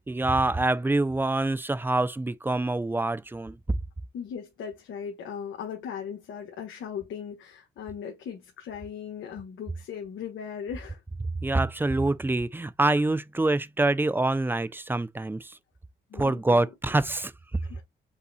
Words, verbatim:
Yeah, everyone's house become a war zone. Yes, that's right. Uh, our parents are uh, shouting and uh, kids crying, uh, books everywhere. Yeah, absolutely. I used to study all night sometimes. For God pass.